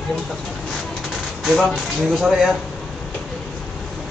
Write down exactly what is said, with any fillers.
Ya bang, minggu sore ya.